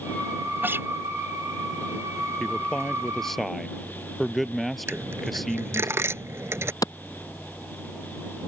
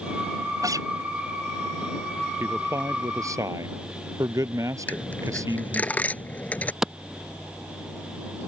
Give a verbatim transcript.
She replied with a sigh, "Her good master, Cassim Hooper."